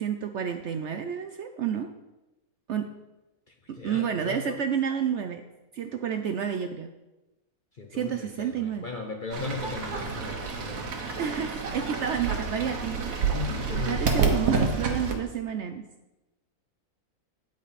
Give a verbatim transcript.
ciento cuarenta y nueve debe ser, ¿o no? ¿O? Bueno, debe ser terminado en nueve. ciento cuarenta y nueve, yo creo. ciento sesenta y nueve. Bueno, le pregunto a lo que es que estaba en la variativa. Parece como los eslogan de los semanales.